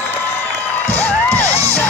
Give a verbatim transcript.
(no speech)